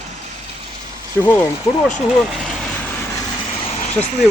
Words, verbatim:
Всього вам хорошого, щасливого.